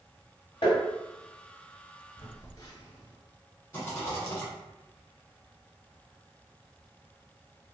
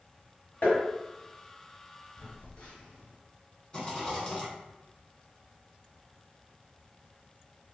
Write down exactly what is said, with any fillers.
(no speech)